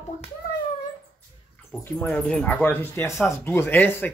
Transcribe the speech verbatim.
Um pouquinho maior, né? Um pouquinho maior do Renan. Agora a gente tem essas duas. Essa aqui.